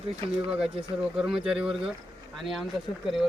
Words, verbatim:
कृषी विभागाचे सर्व कर्मचारी वर्ग आणि आमचा शेतकरी वर्ग